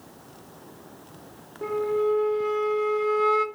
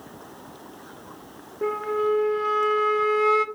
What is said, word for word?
(no speech)